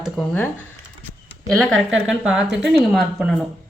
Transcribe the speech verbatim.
பார்த்துக்கோங்க. எல்லாம் கரெக்டாக இருக்கான்னு பார்த்துட்டு நீங்கள் மார்க் பண்ணணும்.